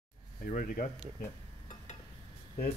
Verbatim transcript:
Are you ready to go? Yeah. There's